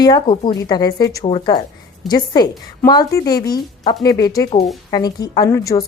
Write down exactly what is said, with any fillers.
प्रिया को पूरी तरह से छोड़कर, जिससे मालती देवी अपने बेटे को यानी कि अनुज जो